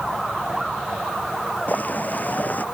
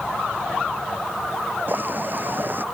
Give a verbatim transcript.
(no speech)